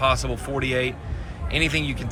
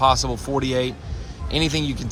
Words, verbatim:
possible, forty-eight, anything you can